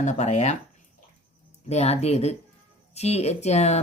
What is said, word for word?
എന്ന് പറയാം. ഇത് ആദ്യം ഇത് ചീ